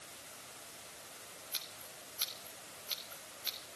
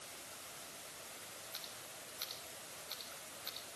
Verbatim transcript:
(no speech)